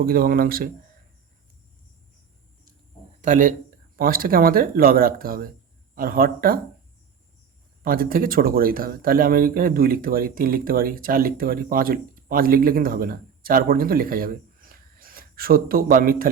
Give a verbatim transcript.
প্রকৃত ভগ্নাংশে, তাহলে পাঁচটাকে আমাদের লবে রাখতে হবে আর হরটা পাঁচের থেকে ছোট করে দিতে হবে। তাহলে আমি এখানে দুই লিখতে পারি, তিন লিখতে পারি, চার লিখতে পারি, পাঁচ পাঁচ লিখলে কিন্তু হবে না, চার পর্যন্ত লেখা যাবে। সত্য বা মিথ্যা